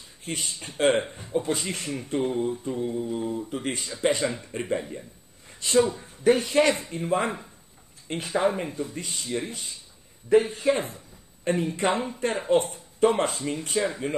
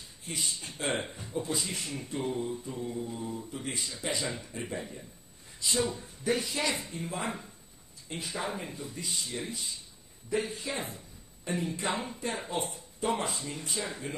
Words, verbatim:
his uh, opposition to, to, to this peasant rebellion. So they have, in one installment of this series, they have an encounter of Thomas Münzer, you know,